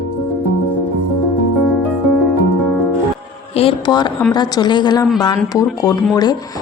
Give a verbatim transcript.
এরপর আমরা চলে গেলাম বার্নপুর কোর্ট মোড়ে।